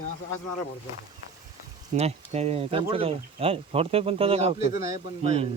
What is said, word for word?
असणारा भरतो नाही, त्यांचं काय फोडते पण त्याचा काय नाही पण